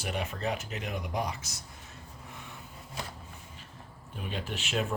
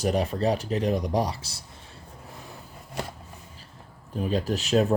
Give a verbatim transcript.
that I forgot to get out of the box. Then we got this Chevron